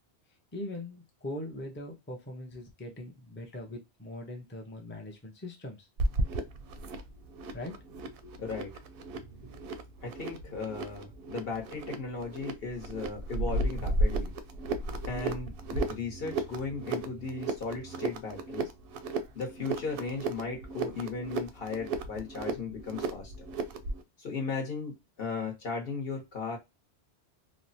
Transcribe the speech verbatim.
Even cold weather performance is getting better with modern thermal management systems, right? Right. I think uh, the battery technology is uh, evolving rapidly, and with research going into the solid state batteries, the future range might go even higher while charging becomes faster. So imagine uh, charging your car